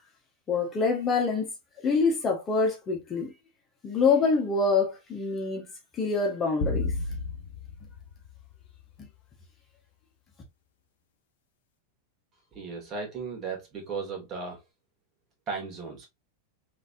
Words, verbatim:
Work life balance really suffers quickly. Global work needs clear boundaries. Yes, I think that's because of the time zones.